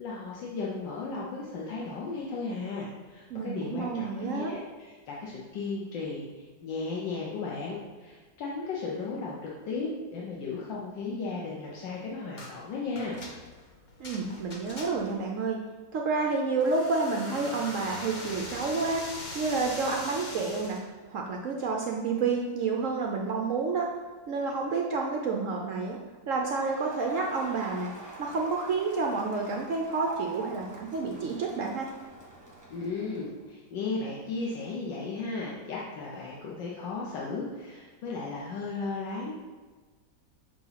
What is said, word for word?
là họ sẽ dần mở lòng với cái sự thay đổi ngay thôi à. Và cái Mình điều cũng quan mong trọng đó vậy á. nha, là cái sự kiên trì, nhẹ nhàng của bạn, tránh cái sự đối đầu trực tiếp để mà giữ không khí gia đình làm sao cho nó hòa thuận đó nha. Ừm, mình nhớ rồi nha bạn ơi. Thật ra thì nhiều lúc á, mình thấy ông bà hay chiều cháu quá, như là cho ăn bánh kẹo nè, hoặc là cứ cho xem tivi nhiều hơn là mình mong muốn đó. Nên là không biết trong cái trường hợp này á, làm sao để có thể nhắc ông bà nè, mà không có khiến cho mọi người cảm thấy khó chịu hay là cảm thấy bị chỉ trích bạn ha? Ừm, nghe bạn chia sẻ như vậy ha, chắc là bạn cũng thấy khó xử, với lại là hơi lo lắng.